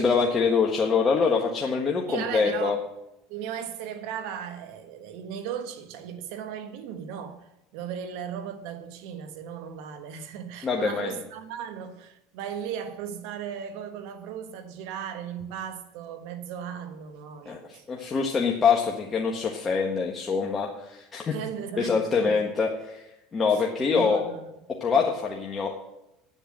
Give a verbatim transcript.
Brava anche le dolci. Allora, allora facciamo il menù E vabbè, però completo. il mio essere brava eh, nei dolci, cioè io- se non ho il bimbi, no, devo avere il robot da cucina, se no non vale. Vabbè, Una ma frusta a mano, vai lì a frustare come con la frusta, a girare l'impasto mezzo anno, no, no. eh, frusta l'impasto finché non si offenda, insomma, Esatto. pesantemente. No, perché io No, no. ho provato a fare gli gnocchi.